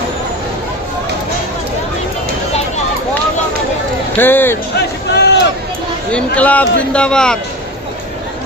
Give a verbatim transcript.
ঠিক ইনকলাব জিন্দাবাদ।